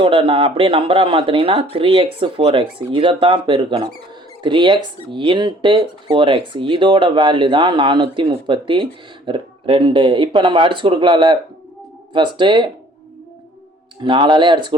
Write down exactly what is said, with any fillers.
நான் அப்படியே நம்பராக மாற்றினீங்கன்னா த்ரீ எக்ஸ் ஃபோர் எக்ஸ் இதைத்தான் பெருக்கணும். Three X into four X இதோட வேல்யூ தான் நானூற்றி முப்பத்தி ரெண்டு. இப்போ நம்ம அடிச்சு கொடுக்கலாம்ல, ஃபஸ்ட்டு நாலாலே அடிச்சு